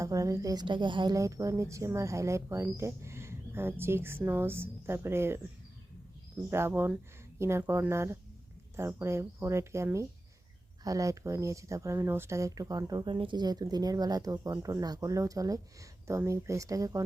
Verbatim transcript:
তারপর আমি ফেসটাকে হাইলাইট করে নিচ্ছি। আমার হাইলাইট পয়েন্টে চিকস, নোজ, তারপরে ব্রাবন, ইনার কর্নার, তারপরে ফোরহেডকে আমি হাইলাইট করে নিয়েছি। তারপর আমি নোজটাকে একটু কন্ট্রোল করে নিয়েছি, যেহেতু দিনের বেলা তো কন্ট্রোল না করলেও চলে, তো আমি ফেসটাকে